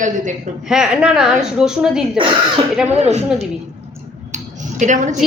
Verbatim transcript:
হ্যাঁ না না আর রসুনও দিতে পারবি, এটার মধ্যে রসুনও দিবি, এটার মধ্যে